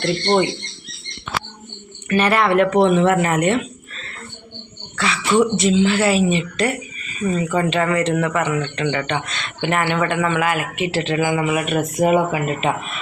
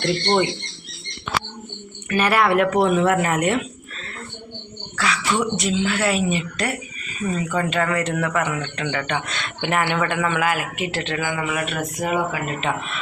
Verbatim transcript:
രാത്രി പോയി. ഞാൻ രാവിലെ പോകുമെന്ന് പറഞ്ഞാൽ കാക്കു ജിമ്മ് കഴിഞ്ഞിട്ട് കൊണ്ടുവരാൻ വരുമെന്ന് പറഞ്ഞിട്ടുണ്ട് കേട്ടോ. അപ്പോൾ ഞാനിവിടെ നമ്മൾ അലക്കിയിട്ടിട്ടുള്ള നമ്മളെ ഡ്രസ്സുകളൊക്കെ ഉണ്ട് കേട്ടോ.